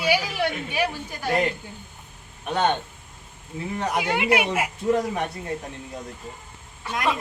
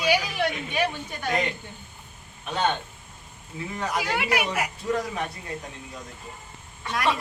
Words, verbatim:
ಅಲ್ಲ ನಿನ್ನ ಚೂರಾದ್ರೂ ಮ್ಯಾಚಿಂಗ್ ಆಯ್ತಾ ನಿನ್ಗೆ ಅದಕ್ಕೆ?